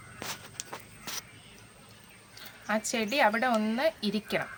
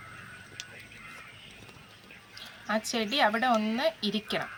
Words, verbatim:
ആ ചെടി അവിടെ ഒന്ന് ഇരിക്കണം.